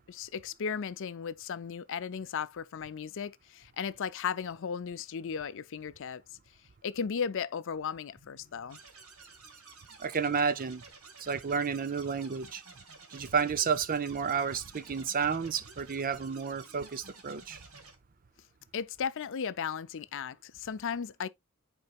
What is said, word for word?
experimenting with some new editing software for my music, and it's like having a whole new studio at your fingertips. It can be a bit overwhelming at first, though. I can imagine. It's like learning a new language. Did you find yourself spending more hours tweaking sounds, or do you have a more focused approach? It's definitely a balancing act. Sometimes I